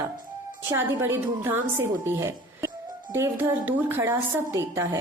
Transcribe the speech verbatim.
शादी बड़ी धूमधाम से होती है। देवधर दूर खड़ा सब देखता है।